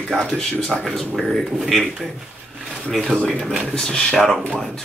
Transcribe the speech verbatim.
got this shoe so I can just wear it with anything. I mean, because look at it, man. It's the Shadow one.